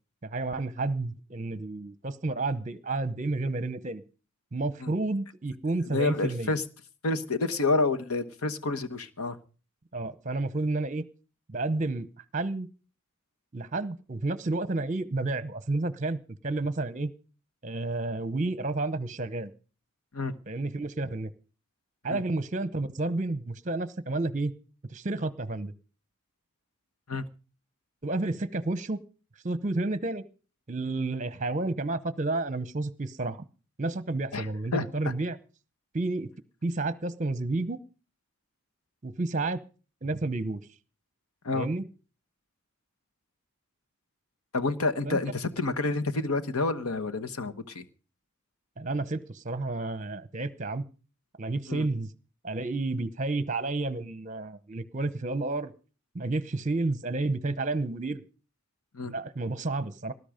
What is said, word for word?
كان حاجه معانا لحد ان الكاستمر قعد قعد قد ايه من غير ما يرن تاني. المفروض يكون اللي هي سبعين في المية. الفيرست فيرست ان اف سي ار او الفيرست كول ريزولوشن. اه اه فانا المفروض ان انا ايه بقدم حل لحد، وفي نفس الوقت انا ايه ببيع له. اصل انت تخيل تتكلم مثلا ايه آه والراوتر عندك مش شغال، امم فاهمني، في مشكله في النت. حالك امم المشكله انت متزربن، مش طايق نفسك، عمل لك ايه؟ بتشتري خط يا فندم، امم تبقى قافل السكه في وشه، مش هتقدر تقول ترن تاني. الحيوان اللي كان معاه الخط ده انا مش واثق فيه الصراحه. نفس الشيء كان بيحصل برضه، انت بتضطر تبيع. في في في ساعات كاستمرز بيجوا، وفي ساعات الناس ما بيجوش، اه فاهمني. طب وانت انت فانت انت سبت المكان اللي انت فيه دلوقتي ده ولا ولا لسه موجود فيه؟ يعني انا سبته الصراحه، انا تعبت يا عم. انا اجيب امم سيلز الاقي بيتهيت عليا من من الكواليتي في ال ار، ما اجيبش سيلز الاقي بيتهيت عليا من المدير. امم لا الموضوع صعب الصراحه.